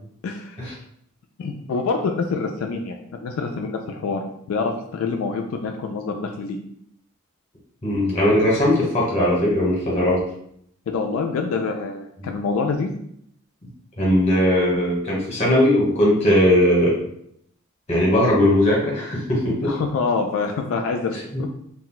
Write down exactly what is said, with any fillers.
هو برضه الناس الرسامين، يعني الناس الرسامين نفس الحوار، بيعرف يستغل موهبته إنها تكون مصدر دخل ليه. مم. انا رسمت في فترة على فكرة من الفترات. إيه ده والله بجد، آه، كان الموضوع لذيذ. كان آه، كان في ثانوي، وكنت آه، يعني بهرب من المذاكرة. اه ف- فعايز ارسم.